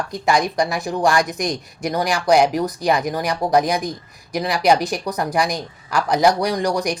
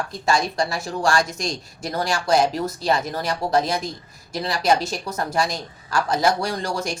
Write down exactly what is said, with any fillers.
आपकी तारीफ करना शुरू हुआ आज से। जिन्होंने आपको एब्यूज़ किया, जिन्होंने आपको गालियाँ दी, जिन्होंने आपके अभिषेक को समझा नहीं, आप अलग हुए उन लोगों से। एक